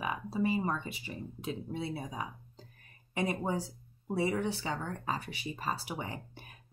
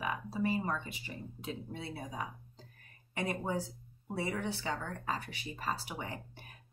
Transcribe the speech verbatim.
that. The main market stream didn't really know that. And it was later discovered after she passed away